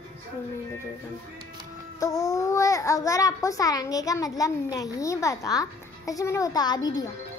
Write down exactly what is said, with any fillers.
तो अगर आपको सारंगी का मतलब नहीं पता, वैसे मैंने बता भी दिया।